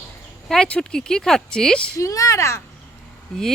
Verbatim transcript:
হ্যাঁ ছুটকি, কি খাচ্ছিস? সিঙ্গারা।